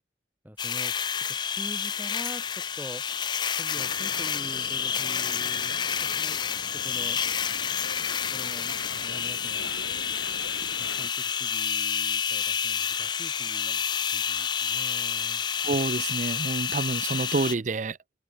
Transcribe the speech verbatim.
だからその、ちょっと数字からちょっと研ぎをするという努力ですね。ちょっとこの、これもやめやすいな。完璧主義から出すのは難しいという感じですね。そうですね。うん、多分その通りで、